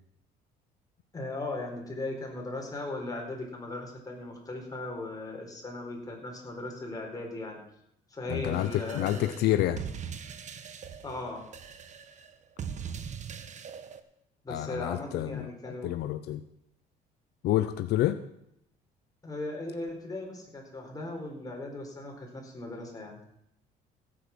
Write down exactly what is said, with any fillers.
اه آه، يعني ابتدائي كان مدرسة ولا إعدادي كان مدرسة تانية مختلفة، والثانوي كانت نفس مدرسة الإعدادي يعني. ده انت فهي نقلت ال نقلت كتير يعني. اه آه، بس انا نقلت عموما يعني نقلت لي كانوا مرتين. قول، كنت بتقول ايه؟ آه، الابتدائي بس كانت لوحدها، والإعدادي والثانوي كانت نفس المدرسة يعني.